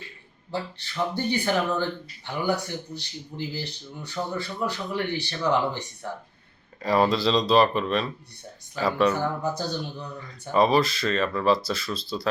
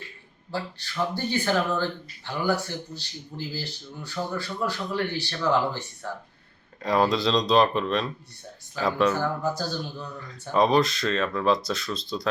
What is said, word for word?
But সব দিকই sir আমরা অনেক ভালো লাগছে, পরিবেশ সকল সকল সকলেরই সেবা ভালো পাইছি স্যার। আমাদের জন্য দোয়া করবেন, আপনার বাচ্চার জন্য দোয়া করবেন স্যার। অবশ্যই আপনার বাচ্চা সুস্থ থাকে।